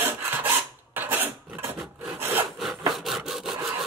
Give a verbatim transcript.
(no speech)